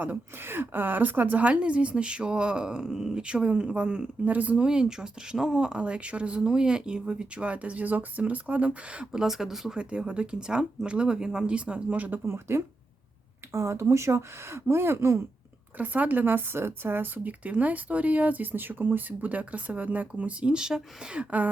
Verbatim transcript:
Розклад загальний, звісно, що якщо вам не резонує, нічого страшного, але якщо резонує і ви відчуваєте зв'язок з цим розкладом, будь ласка, дослухайте його до кінця, можливо, він вам дійсно зможе допомогти. Тому що ми, ну, краса для нас – це суб'єктивна історія, звісно, що комусь буде красиве одне, комусь інше.